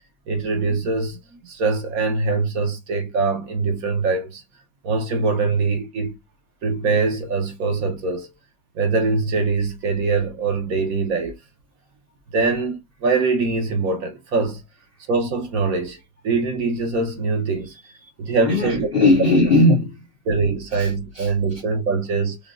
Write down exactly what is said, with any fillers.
It reduces stress and helps us stay calm in different times. Most importantly, it prepares us for success, whether in studies, career, or daily life. Then, why reading is important? First, source of knowledge. Reading teaches us new things. It helps us understand history, science, and different cultures